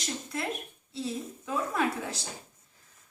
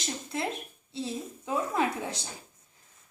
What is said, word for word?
eşittir i. Doğru mu arkadaşlar?